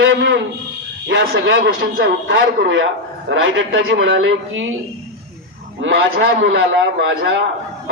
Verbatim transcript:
मिळून या सगळ्या गोष्टींचा उद्धार करूया। रायदत्ताजी म्हणाले की माझ्या मुलाला माझ्या